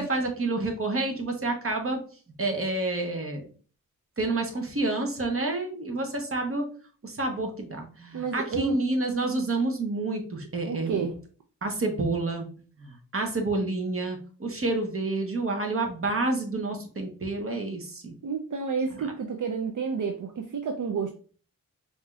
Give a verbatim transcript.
faz aquilo recorrente, você acaba é, é, tendo mais confiança, né? E você sabe o, o sabor que dá. Mas aqui eu... em Minas, nós usamos muito é, é, a cebola, a cebolinha, o cheiro verde, o alho, a base do nosso tempero é esse. Então, é isso que eu tô querendo entender, porque fica com gosto